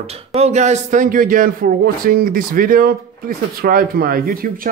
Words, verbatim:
Well guys, thank you again for watching this video. Please subscribe to my YouTube channel.